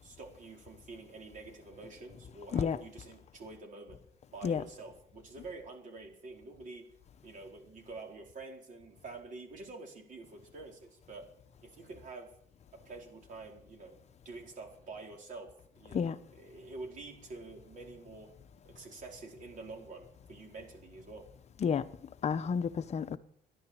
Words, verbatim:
stop you from feeling any negative emotions, or how yeah. can you just enjoy the moment by yeah. yourself, which is a very underrated thing. Normally, you know, when you go out with your friends and family, which is obviously beautiful experiences, but if you can have a pleasurable time, you know, doing stuff by yourself, you know, yeah. it would lead to many more successes in the long run for you mentally as well. Yeah, I one hundred percent agree.